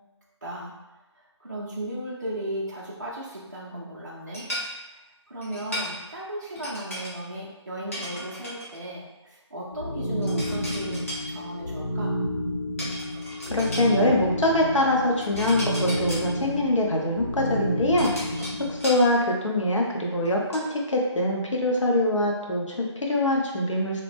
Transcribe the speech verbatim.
나 그런 준비물들이 자주 빠질 수 있다는 건 몰랐네. 그러면 짧은 시간 안에 여행, 여행 계획을 세울 때 어떤 기준으로 우선순위를 정하면 좋을까? 그럴 땐 여행 목적에 따라서 중요한 것부터 우선 챙기는 게 가장 효과적인데요. 숙소와 교통 예약, 그리고 여권 티켓 등 필요 서류와 또 주- 필요한 준비물